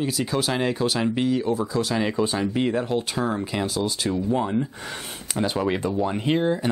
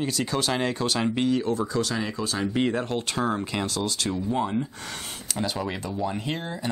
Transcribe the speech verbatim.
You can see cosine A, cosine B over cosine A, cosine B. That whole term cancels to one, and that's why we have the one here. And